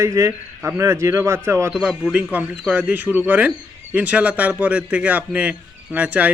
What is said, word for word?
যে আপনারা জিরো বাচ্চা অথবা ব্রুডিং কমপ্লিট করা দিয়ে শুরু করেন, ইনশাল্লাহ তারপরের থেকে আপনি চাই